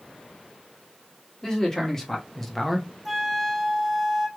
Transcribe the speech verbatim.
This is the turning spot. Is the power.